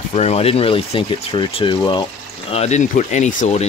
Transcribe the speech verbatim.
room. I didn't really think it through too well. I didn't put any thought